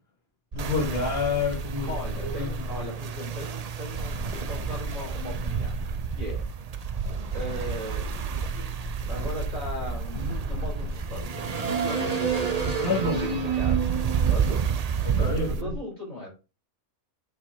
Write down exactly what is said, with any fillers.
Devagar. Olha, tem, olha, por exemplo, tenho, tenho, tenho dar uma, uma opinião, que é, uh, agora está muito na moda do esporte. Não consigo explicar. É um jogo de adulto, não é?